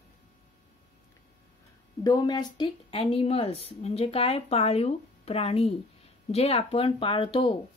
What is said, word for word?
Domestic animals म्हणजे काय? पाळीव प्राणी जे आपण पाळतो